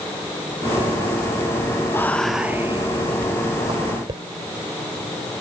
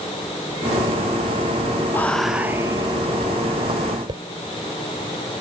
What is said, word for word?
Bye.